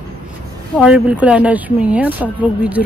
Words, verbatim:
और बिल्कुल एनएच में ही है, तो आप लोग भी